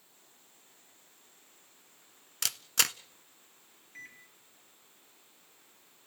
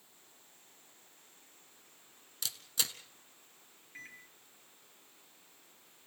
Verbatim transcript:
(no speech)